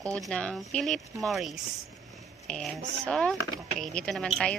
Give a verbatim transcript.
code ng Philip Morris. Ayan. So, okay. Dito naman tayo